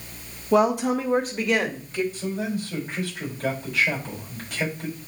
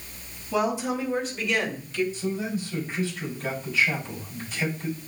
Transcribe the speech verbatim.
Well, tell me where to begin. Get... So then Sir Tristram got the chapel and kept it